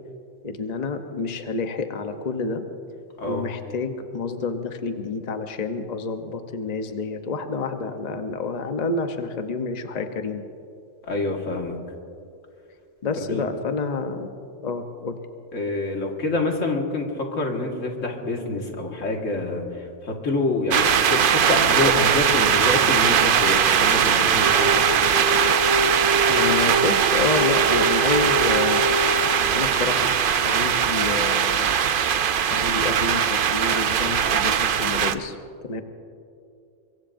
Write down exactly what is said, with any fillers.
إن أنا مش هالاحق على كل ده، آه. ومحتاج مصدر دخل جديد علشان أظبط الناس ديت واحدة واحدة، على الأقل أو على الأقل عشان أخليهم يعيشوا حياة كريمة. ايوه فاهمك. طب بس بقى ال- فأنا اه قولي. آه، لو كده مثلا ممكن تفكر ان انت تفتح بيزنس او حاجة، تحط له يعني تحط اهداف من دلوقتي ان انت تظبط البيزنس دوت. أنا بص اه لأ يعني عايز آه، أنا بصراحة عندي آه، عندي أهلي مهتمين جدا في البيزنس الملابس، تمام.